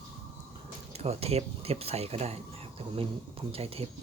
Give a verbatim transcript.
ก็เทปเทปใสก็ได้นะครับแต่ผมไม่ผมใช้เทป